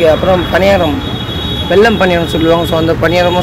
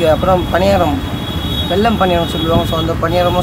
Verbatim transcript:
அப்புறம் பணியாரம் வெல்லம் பணியாரம் சொல்லுவாங்க. ஸோ அந்த பணியாரமும்